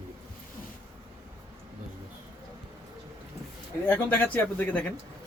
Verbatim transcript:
এখন দেখাচ্ছি আপনাদেরকে, দেখেন